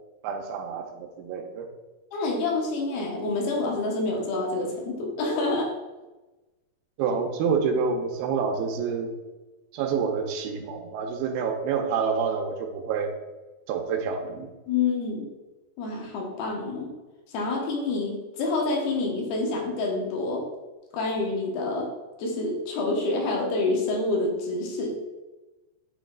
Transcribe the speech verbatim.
班上啊什么之类的。他很用心哎，我们生物老师倒是没有做到这个程度。对啊，所以我觉得我们生物老师是算是我的启蒙嘛，就是没有没有他的话呢，我就不会走这条路。嗯，哇，好棒哦！想要听你之后再听你分享更多关于你的就是求学还有对于生物的知识。